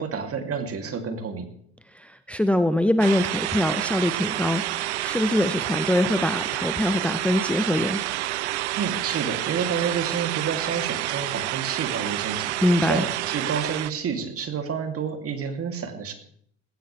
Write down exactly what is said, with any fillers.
不打分让决策更透明。是的，我们一般用投票，效率挺高。是不是有些团队会把投票和打分结合用？嗯，是的，因为大家对新闻图标筛选将打分器高优先级。明白。既高效率细致，适合方案多、意见分散的时